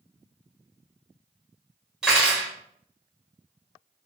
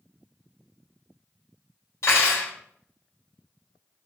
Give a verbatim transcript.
(no speech)